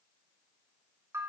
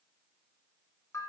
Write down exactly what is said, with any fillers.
(no speech)